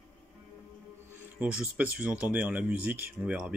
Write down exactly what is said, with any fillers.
Bon, je sais pas si vous entendez hein, la musique, on verra bien.